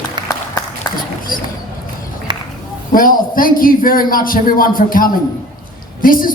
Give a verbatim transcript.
Well, thank you very much everyone for coming. This is